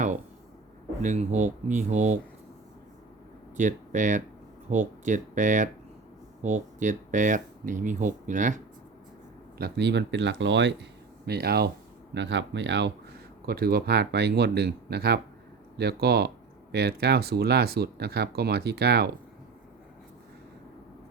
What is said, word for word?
หนึ่งหกมีหกเจ็ดแปดหกเจ็ดแปดหกเจ็ดแปดนี่มีหกอยู่นะหลักนี้มันเป็นหลักร้อยไม่เอานะครับไม่เอาก็ถือว่าพลาดไปงวดหนึ่งนะครับแล้วก็แปดเก้าศูนย์ล่าสุดนะครับก็มาที่เก้า